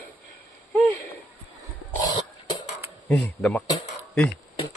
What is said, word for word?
Eh, damak na. Eh.